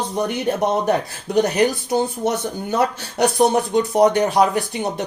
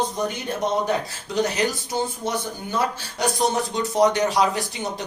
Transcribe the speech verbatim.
worried about that, because the hailstones was not uh, so much good for their harvesting of the